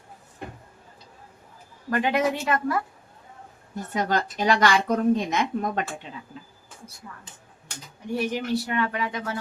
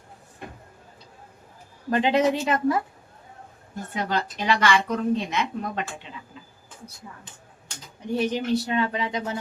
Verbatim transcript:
बटाटे कधी टाकणार? हे सगळं याला गार करून घेणार, मग बटाटे टाकणार. अच्छा, म्हणजे हे जे मिश्रण आपण आता बनव